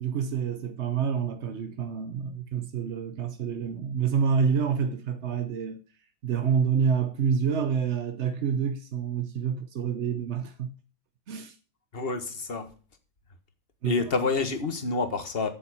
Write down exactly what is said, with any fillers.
Du coup, c'est c'est pas mal, on a perdu qu'un qu'un seul, qu'un seul élément. Mais ça m'est arrivé en fait de préparer des, des randonnées à plusieurs et euh, t'as que deux qui sont motivés pour se réveiller le matin. Ouais, c'est ça. C'est Et t'as ça. voyagé où sinon à part ça?